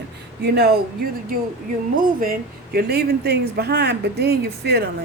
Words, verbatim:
You know, you you you're moving, you're leaving things behind, but then you're feeling